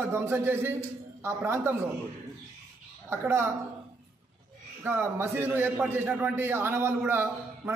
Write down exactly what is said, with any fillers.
ధ్వంసం చేసి ఆ ప్రాంతంలో అక్కడ ఒక మసీదును ఏర్పాటు చేసినటువంటి ఆనవాళ్ళు కూడా